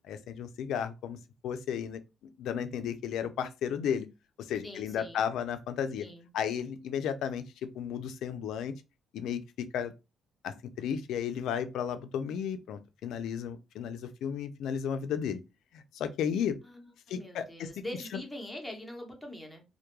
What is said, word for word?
Aí acende um cigarro, como se fosse aí, né, dando a entender que ele era o parceiro dele, ou seja, que Sim, ele ainda sim. estava na fantasia. Sim. Aí ele imediatamente, tipo, muda o semblante e meio que fica, assim, triste, e aí ele vai pra lobotomia e pronto, finaliza o finaliza o filme e finalizou a vida dele. Só que aí Ai, meu fica Deus. esse question Desvivem ele ali na lobotomia, né?